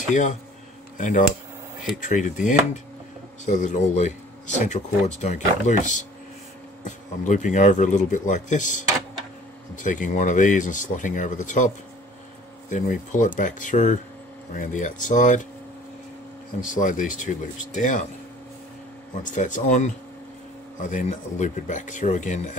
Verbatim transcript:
here, and I've heat treated the end so that all the central cords don't get loose. I'm looping over a little bit like this. I'm taking one of these and slotting over the top. Then we pull it back through around the outside and slide these two loops down. Once that's on, I then loop it back through again